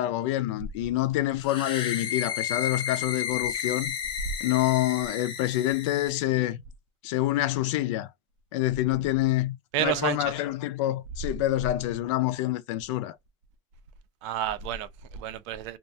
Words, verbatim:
al gobierno y no tienen forma de dimitir, a pesar de los casos de corrupción, no, el presidente se, se une a su silla. Es decir, no tiene Pedro no hay forma Sánchez. de hacer un tipo... Sí, Pedro Sánchez, una moción de censura. Ah, bueno, bueno, pues